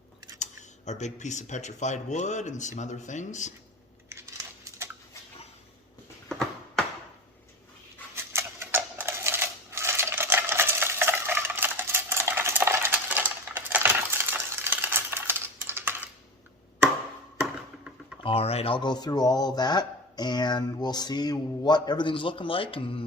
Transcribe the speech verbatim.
our big piece of petrified wood and some other things. All right, I'll go through all of that and we'll see what everything's looking like and